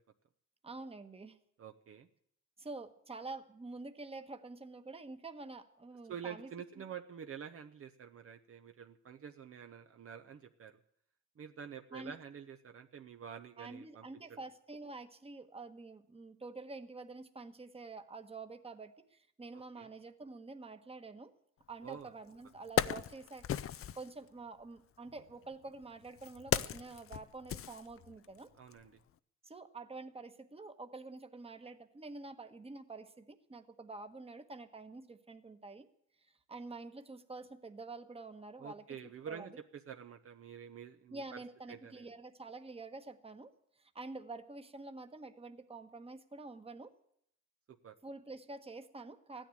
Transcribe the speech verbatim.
మొత్తం. అవునండి. Okay. So, చాలా ముందుకెళ్ళే ప్రపంచంలో కూడా ఇంకా మన హ్మ్, సో, ఇలాంటి ఫ్యామిలీ చిన్న చిన్న సిట్యుయే వాటిని మీరెలా హ్యాండిల్ చేశారు మరైతే? మీరు రెండు ఫంక్షన్స్ ఉన్నాయని అన్నారు అని చెప్పారు. మీరు దాన్ని ఎప్పుడు ఎలా అంట్ హ్యాండిల్ చేశారు? అంటే మీ వారిని గాని హ్యాండిల్ అంటే పంపించడం. ఫస్ట్ నేను యాక్చువల్లీ అది హ్మ్, టోటల్‌గా ఇంటి వద్ద నుంచి పనిచేసే ఆ జాబే కాబట్టి, నేను మా ఓకే. మేనేజర్‌తో ముందే మాట్లాడాను. అంటే ఒక ఓహ్! 1 సూపర్. మంత్ అలా జాబ్ చేశాక కొంచెం మ హ్మ్, అంటే ఒకళ్ళకొకళ్ళు మాట్లాడుకోవడం వల్ల ఒక చిన్న ర్యాపో అనేది ఫార్మ్ అవుతుంది కదా! అవునండి. సో, అటువంటి పరిస్థితిలో ఒకళ్ళ గురించి ఒకళ్ళు మాట్లాడేటప్పుడు నేను నా ప ఇది నా పరిస్థితి. నాకొక బాబున్నాడు. తన టైమింగ్స్ డిఫరెంట్ ఉంటాయి. అండ్ మా ఇంట్లో చూసుకోవాల్సిన పెద్దవాళ్ళు కూడా ఉన్నారు. ఓకే. వాళ్ళకి వివరంగా చూసుకోవాలి. చెప్పేసారన్నమాట. మీరే మీ మీ యాహ్! నేను పరిస్థితి తనకి ఏంటనేది. క్లియర్‌గా చాలా క్లియర్‌గా చెప్పాను. అండ్ వర్క్ విషయంలో మాత్రం ఎటువంటి కాంప్రమైజ్ కూడా అవ్వను. సూపర్. ఫుల్ ఫ్లెడ్జ్‌గా చేస్తాను. కాక్